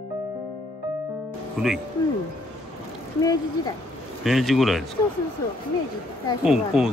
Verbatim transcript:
古い。うん。明治時代。明治ぐらいですか。そうそうそう、明治大正。